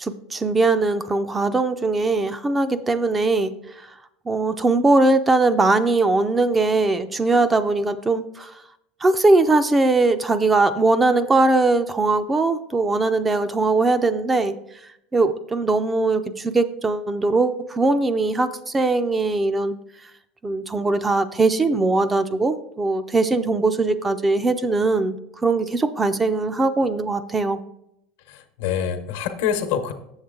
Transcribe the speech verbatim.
주 준비하는 그런 과정 중에 하나이기 때문에 어 정보를 일단은 많이 얻는 게 중요하다 보니까 좀 학생이 사실 자기가 원하는 과를 정하고 또 원하는 대학을 정하고 해야 되는데 요 좀 너무 이렇게 주객전도로 부모님이 학생의 이런 좀 정보를 다 대신 모아다 주고 또 대신 정보 수집까지 해 주는 그런 게 계속 발생을 하고 있는 것 같아요. 네. 학교에서도 그